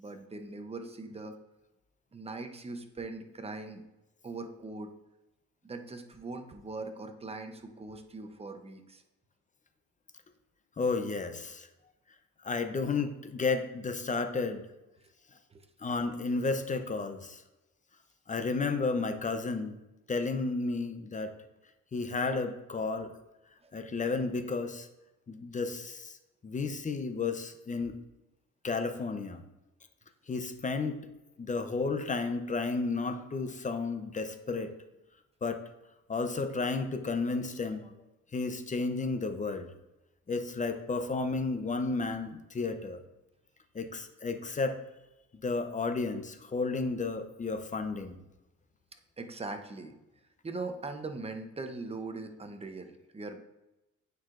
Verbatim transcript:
but they never see the nights you spend crying over code that just won't work or clients who ghost you for weeks. Oh, yes. I don't get the started on investor calls. I remember my cousin telling me that he had a call at eleven because the s- V C was in California. He spent the whole time trying not to sound desperate, but also trying to convince them he is changing the world. It's like performing one man theater, ex- except the audience holding the your funding. Exactly. You know, and the mental load is unreal. We are